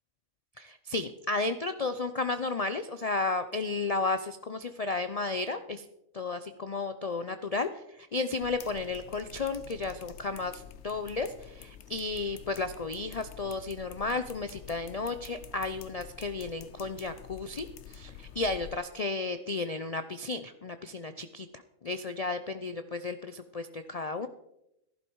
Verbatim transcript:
Sí, adentro todos son camas normales, o sea, el- la base es como si fuera de madera, es todo así como todo natural, y encima le ponen el colchón, que ya son camas dobles, y pues las cobijas, todo así normal, su mesita de noche, hay unas que vienen con jacuzzi, y hay otras que tienen una piscina, una piscina chiquita, eso ya dependiendo pues del presupuesto de cada uno.